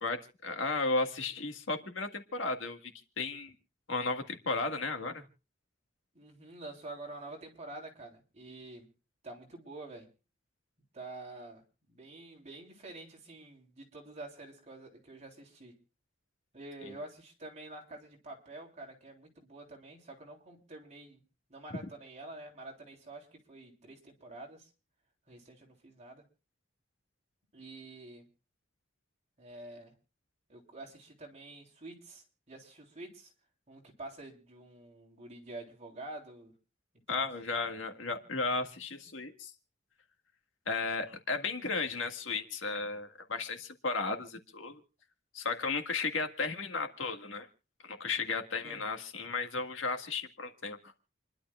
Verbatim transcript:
Right? Ah, eu assisti só a primeira temporada. Eu vi que tem uma nova temporada, né, agora? Uhum, lançou agora uma nova temporada, cara. E tá muito boa, velho. Tá bem, bem diferente, assim, de todas as séries que eu, que eu já assisti. E eu Sim. assisti também La Casa de Papel, cara, que é muito boa também. Só que eu não com- terminei, não maratonei ela, né? Maratonei só, acho que foi três temporadas. O restante eu não fiz nada. E é, eu assisti também Suits. Já assistiu Suits? Um que passa de um guri de advogado e Ah, tal. eu já, já, já, já assisti Suits. É, é bem grande, né, Suits? É, é bastante temporadas e tudo. Só que eu nunca cheguei a terminar todo, né? Eu nunca cheguei a terminar Sim. assim, mas eu já assisti por um tempo.